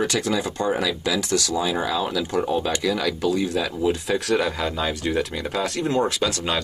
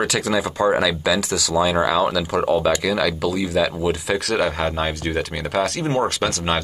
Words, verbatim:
take the knife apart and I bent this liner out and then put it all back in, I believe that would fix it. I've had knives do that to me in the past, even more expensive knives.